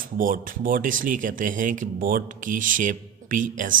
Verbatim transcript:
boat boat इसलिए कहते हैं कि बोट की शेप पी ऐसी